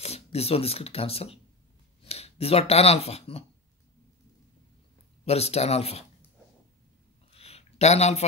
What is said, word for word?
This one, this could cancel. This is what tan alpha. No. Where is tan alpha? Tan alpha